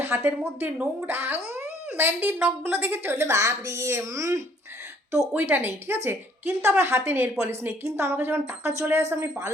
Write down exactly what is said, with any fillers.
হাতের মধ্যে নোংরা, ম্যান্ডির নখগুলো দেখে চলে বাপরে, তো ওইটা নেই, ঠিক আছে। কিন্তু আবার হাতে নেল পলিশ নেই, কিন্তু আমাকে যখন টাকা চলে আসে আমি পার্লার